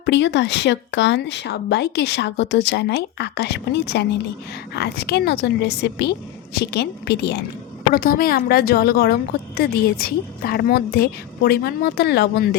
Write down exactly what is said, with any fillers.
প্রিয় দর্শকগণ, সবাইকে স্বাগত জানাই আকাশমণি চ্যানেলে। আজকের নতুন রেসিপি চিকেন বিরিয়ানি। প্রথমে আমরা জল গরম করতে দিয়েছি, তার মধ্যে পরিমাণ মতন লবণ